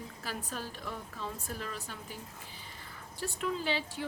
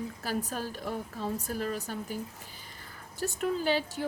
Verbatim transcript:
consult a counselor or something. Just don't let your